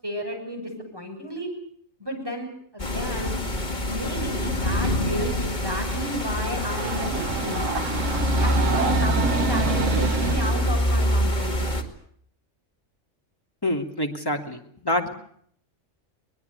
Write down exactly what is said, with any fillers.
stare at me disappointingly. But then again, maybe that is exactly why I am actually happening that is pushing me out of my comfort zone. Hmm, exactly. That